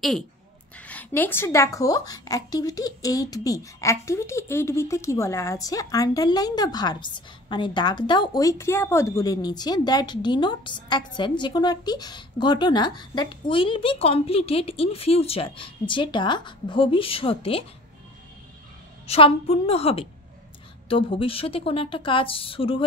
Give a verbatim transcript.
A। Next দেখো activity eight B. Activity eight বিতে কি বলা আছে, আন্ডারলাইন দ্য ভার্বস, মানে দাগ দাও ওই ক্রিয়াপদগুলির নিচে দ্যাট ডিনোটস অ্যাকশন, যে কোনো একটি ঘটনা that will be completed in future, যেটা ভবিষ্যতে সম্পূর্ণ হবে। তো ভবিষ্যতে কোনো একটা কাজ শুরু